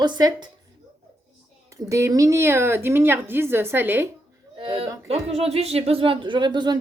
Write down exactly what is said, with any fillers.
recette des mini, euh, des miniardises salées. Euh, donc donc aujourd'hui, j'ai besoin, j'aurais besoin